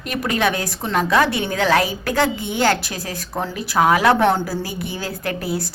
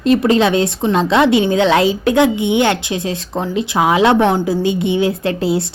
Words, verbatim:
ఇప్పుడు ఇలా వేసుకున్నాక దీని మీద లైట్గా గీ యాడ్ చేసేసుకోండి. చాలా బాగుంటుంది గీ వేస్తే టేస్ట్.